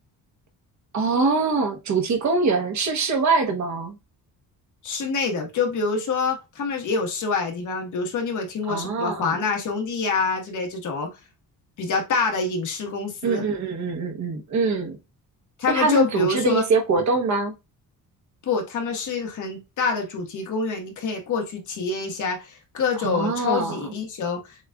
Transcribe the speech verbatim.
哦，主题公园是室外的吗？室内的，就比如说他们也有室外的地方，比如说你有没有听过什么华啊，纳兄弟呀、之类这种比较大的影视公嗯嗯司，嗯嗯嗯嗯嗯，是他们他们就比组织的一如说些活动吗？不，他们是一个很大的主题公园，你可以过去体验一下各种超级哦，英雄。